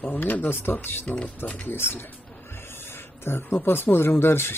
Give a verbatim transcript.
Вполне достаточно вот так, если. Так, ну посмотрим дальше.